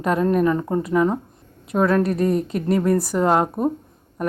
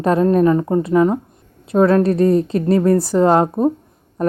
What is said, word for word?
అంటారని నేను అనుకుంటున్నాను. చూడండి, ఇది కిడ్నీ బీన్స్ ఆకు.